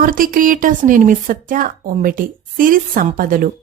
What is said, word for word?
Aarti creators, నేను మీ సత్య ఒంబెటి. Series సంపదలు.